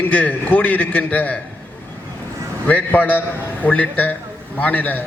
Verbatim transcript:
இங்கு கூடியிருக்கின்ற வேட்பாளர் உள்ளிட்ட மாநில